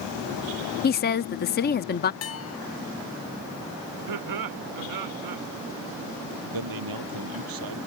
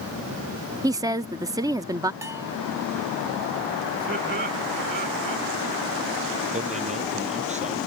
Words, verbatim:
He says that the city has been bought. Then they know from outside.